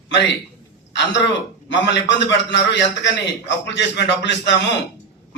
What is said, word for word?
మరి అందరూ మమ్మల్ని ఇబ్బంది పెడుతున్నారు, ఎంతకని అప్పులు చేసి మేము డబ్బులు ఇస్తాము,